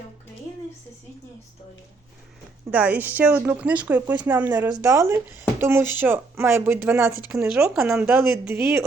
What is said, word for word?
України, всесвітня історія. Да, і ще одну книжку якусь нам не роздали, тому що має бути дванадцять книжок, а нам дали дві